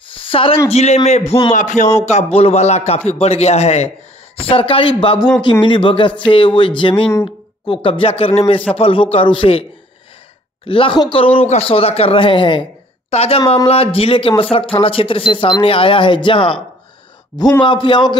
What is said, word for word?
सारण जिले में भूमाफियाओं का बोलबाला काफी बढ़ गया है। सरकारी बाबुओं की मिलीभगत से वो जमीन को कब्जा करने में सफल होकर उसे लाखों करोड़ों का सौदा कर रहे हैं। ताज़ा मामला जिले के मसरख थाना क्षेत्र से सामने आया है, जहां भूमाफियाओं के